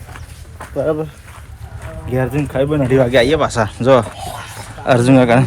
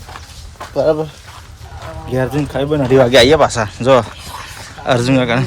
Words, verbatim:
બરાબર ઘેરથી ખાઈ બને અઢી વાગે આવીએ પાછા જો અર્જુન કાકા